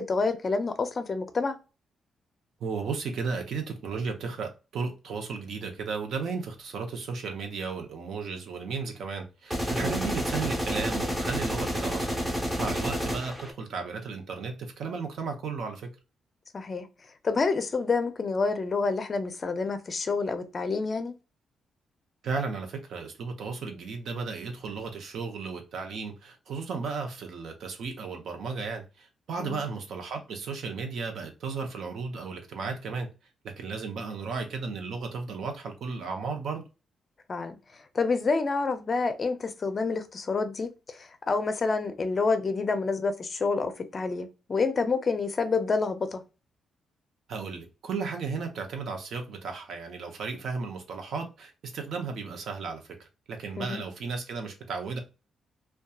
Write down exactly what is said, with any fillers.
تغيّر كلامنا أصلًا في المجتمع؟ هو بُصّي كده، أكيد التكنولوجيا بتخلق طُرق تواصل جديدة كده، وده باين في اختصارات السوشيال ميديا والemojis والmemes كمان. الحاجات دي بتسهّل الكلام وبتخلّي اللغة كده أسرع. مع الوقت بقى بتدخل تعبيرات الإنترنت في كلام المجتمع كُلّه على فكرة. صحيح. طب هل الأسلوب ده ممكن يغيّر اللغة اللي إحنا بنستخدمها في الشغل أو التعليم يعني؟ فعلًا على فكرة أسلوب التواصل الجديد ده بدأ يدخل لغة الشغل والتعليم، خصوصًا بقى في التسويق أو البرمجة يعني. بعض بقى إمم. المصطلحات من السوشيال ميديا بقت تظهر في العروض أو الاجتماعات كمان، لكن لازم بقى نراعي كده إن اللغة تفضل واضحة لكل الأعمار برضه. فعلًا. طب إزاي نعرف بقى إمتى استخدام الاختصارات دي أو مثلًا اللغة الجديدة مناسبة في الشغل أو في التعليم، وإمتى ممكن يسبب ده لخبطة؟ هاقول لِك، كل حاجة هنا بتعتمد على السياق بتاعها، يعني لو فريق فاهم المصطلحات استخدامها بيبقى سهل على فكرة، لكن بقى اهم. لو في ناس كده مش متعودة